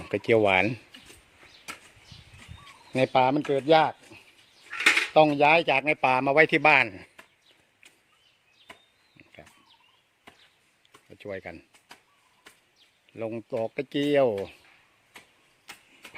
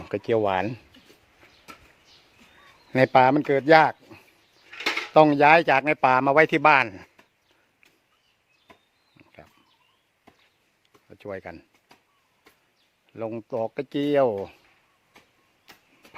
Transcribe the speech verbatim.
กระเจียวหวานในป่ามันเกิดยากต้องย้ายจากในป่ามาไว้ที่บ้านครับมาช่วยกันลงตอกกระเจียว